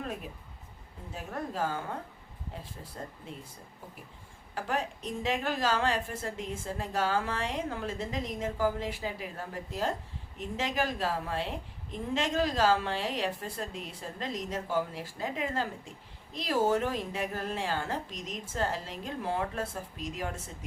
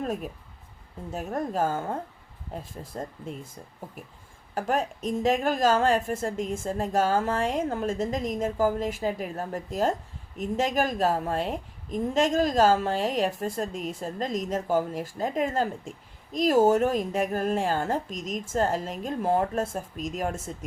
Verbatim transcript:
Integral gamma F Z D Z. Okay, അപ്പോൾ integral gamma F Z D ഇസഡിനെ ഗാമയെ നമ്മൾ ഇതിൻ്റെ linear കോമ്പിനേഷനായിട്ട് എഴുതാൻ പറ്റിയാൽ integral ഗാമയെ integral ഗാമയെ F Z D ഇസഡിൻ്റെ linear കോമ്പിനേഷനായിട്ട് എഴുതാൻ പറ്റി. ഈ ഓരോ ഇൻ്റഗ്രലിനെയാണ് പീരീഡ്സ് അല്ലെങ്കിൽ മോഡുലസ് ഓഫ് പീരിയോഡിസിറ്റി